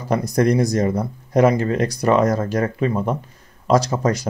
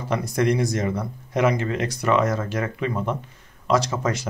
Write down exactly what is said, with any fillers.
istediğiniz yerden herhangi bir ekstra ayara gerek duymadan aç kapa işlemi